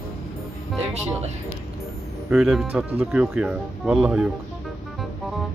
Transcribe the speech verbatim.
Dövüşüyorlar. Böyle bir tatlılık yok ya. Vallahi yok.